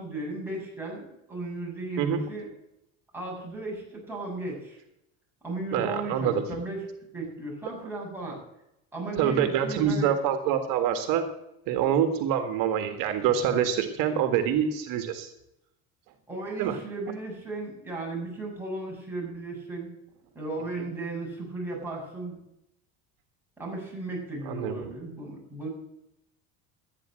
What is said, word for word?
diyelim beşken onun yüzde yirmisi altıdır eşittir tamam geç. Ama yüzde on iki beş bekliyorsan falan falan. Ama tabii beklentimizden fazla hata varsa e, onu kullanmamayı yani görselleştirirken o veriyi sileceğiz. O veriyi silebilirsin yani bütün kolonu silebilirsin. Yani o verinin değerini sıfır yaparsın. Ama silmek de güzel olabilir. Bu, bu